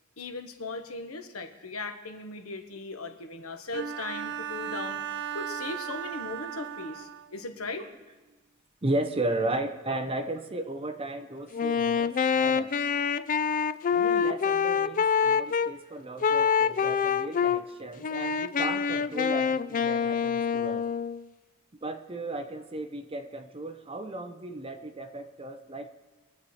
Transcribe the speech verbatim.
Even small changes like reacting immediately or giving ourselves time to cool down could save so many moments of peace. Is it right? Yes, you are right. And I can say over time, those few moments add up. Even less anger means more space for laughter, focus, and real connections. And we can't control everything that happens to us. But uh, I can say we can control how long we let it affect us. Like